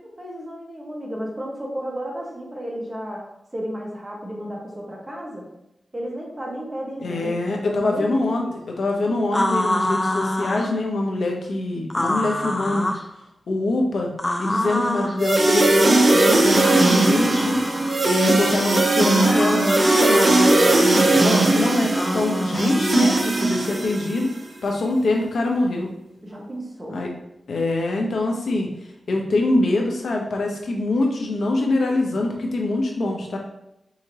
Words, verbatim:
Não faz exame nenhum, amiga, mas pronto-socorro agora tá assim, para eles já serem mais rápido e mandar a pessoa para casa, eles nem, fa- nem pedem exame. É, eu tava vendo ontem, eu tava vendo ontem nas redes sociais, Ah, né, uma mulher que, uma mulher filmando ah, o UPA e dizendo que o marido dela ah. chegou lá, tivesse levado um bilhete, é, botaram no celular ela com esse celular, não, não é tão urgente, né, pra poder ser atendido, passou um tempo, o cara morreu. Já pensou? Aí, é, então assim, eu tenho medo, sabe, parece que muitos, não generalizando, porque tem muitos bons, tá?